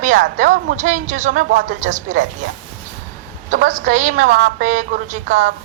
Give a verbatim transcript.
भी आते हैं और मुझे इन चीज़ों में बहुत दिलचस्पी रहती है। तो बस गई मैं वहाँ पे गुरुजी का